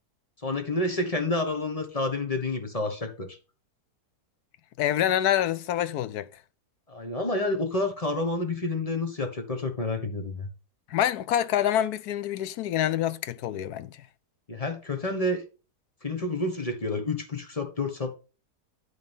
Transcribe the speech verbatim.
Sonrakinde de işte kendi aralarında daha demin dediğin gibi savaşacaklar. Evrenler arası savaş olacak. Aynen ama yani o kadar kahramanlı bir filmde nasıl yapacaklar çok merak ediyorum ya. Ben o kadar kahraman bir filmde birleşince genelde biraz kötü oluyor bence. Ya hem köten de film çok uzun sürecek diyorlar. Üç buçuk saat, dört saat.